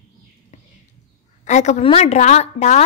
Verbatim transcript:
அதுக்கப்புறமா draw dark